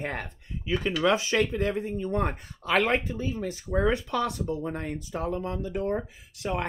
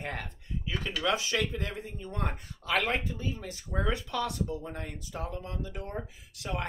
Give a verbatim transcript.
have. You can rough shape it everything you want. I like to leave them as square as possible when I install them on the door, so I